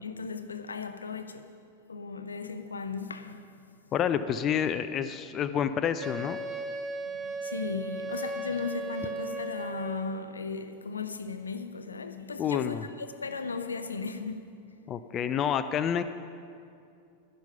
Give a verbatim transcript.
Entonces, pues ahí aprovecho como de vez en cuando. Órale, pues sí, es, es buen precio, ¿no? Sí, o sea, yo no sé cuánto costará eh, como el cine en México, ¿sabes? Pues yo fui una Uno. vez, pero no fui a cine. Ok, no, acá en, Me-